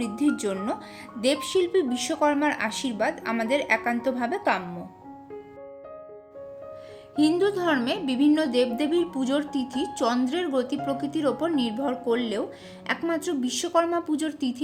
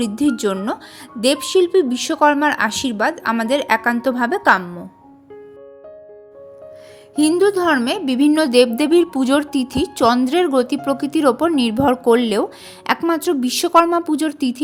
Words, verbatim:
বৃদ্ধির জন্য দেবশিল্পী বিশ্বকর্মার আশীর্বাদ আমাদের একান্তভাবে কাম্য। হিন্দু ধর্মে বিভিন্ন দেবদেবীর পুজোর তিথি চন্দ্রের গতি প্রকৃতির ওপর নির্ভর করলেও একমাত্র বিশ্বকর্মা পুজোর তিথি